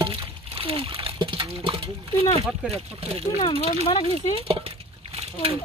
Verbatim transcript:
তুই না ফট করে ফট করে তুই না বানাক নিছি